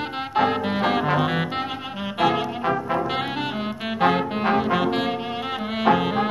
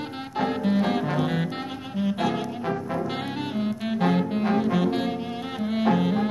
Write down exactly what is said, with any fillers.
(no speech)